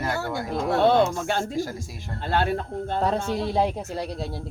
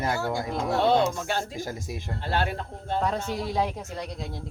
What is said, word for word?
Nagawa. Oo, mag-aandin. Specialization. Ala rin akong gano'n. Parang si Laika, si Laika ganyan.